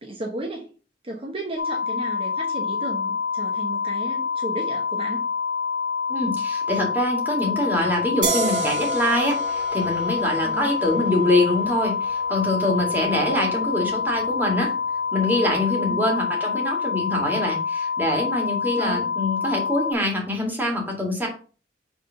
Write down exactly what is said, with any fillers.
bị rối này, kiểu, không biết nên chọn thế nào để phát triển ý tưởng trở thành một cái chủ đích ạ của bạn? Ừm, thì thật ra có những cái, gọi là, ví dụ khi mình chạy deadline á, thì mình mới, gọi là, có ý tưởng mình dùng liền luôn thôi. Còn thường thường mình sẽ để lại trong cái quyển sổ tay của mình á, mình ghi lại nhiều khi mình quên hoặc là trong cái note trong điện thoại á bạn, để mà nhiều khi là, Vâng. ừm, có thể cuối ngày hoặc ngày hôm sau hoặc là tuần sau